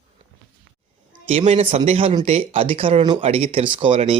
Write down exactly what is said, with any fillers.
ఏమైనా సందేహాలుంటే అధికారులను అడిగి తెలుసుకోవాలని